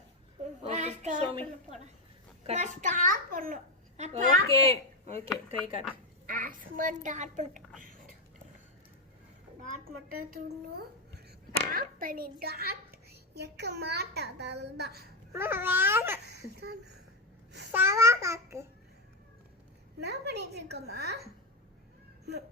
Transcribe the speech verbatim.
Okay, show me. Cut. Start pannu. Okay, okay, kai cut. Asma dot pannu. Dot matta thunnu. Tap pani dot ekka maata adalla. Ma vera. Sava kakku. Na panitirukoma.